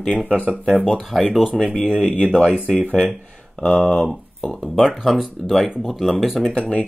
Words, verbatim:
Maintain कर सकता है। बहुत हाई डोज में भी ये दवाई सेफ है, बट हम इस दवाई को बहुत लंबे समय तक नहीं